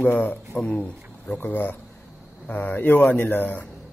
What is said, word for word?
ga um rokaga ewa nila